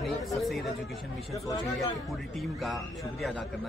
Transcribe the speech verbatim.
success education mission सोच India की पूरी टीम का शुक्रिया अदा करना